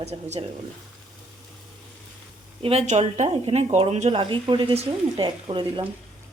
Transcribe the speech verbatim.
ভাজা হয়ে যাবে বলে। এবার জলটা এখানে গরম জল আগেই করে রেখেছিলাম, এটা অ্যাড করে দিলাম।